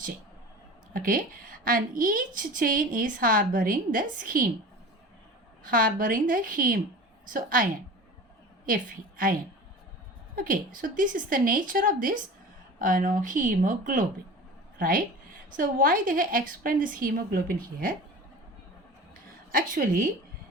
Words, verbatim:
chain. Okay, and each chain is harboring the scheme. Harboring the heme. So iron. Fe, iron. Okay, so this is the nature of this uh, no, hemoglobin. Right? So why they have explained this hemoglobin here? Actually,